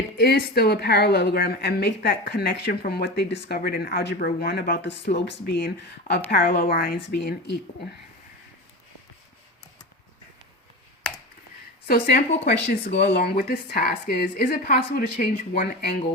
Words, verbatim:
it is still a parallelogram and make that connection from what they discovered in Algebra one about the slopes being of parallel lines being equal. So sample questions to go along with this task is, is it possible to change one angle